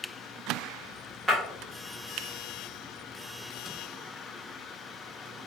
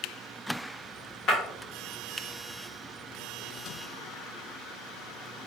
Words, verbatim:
(no speech)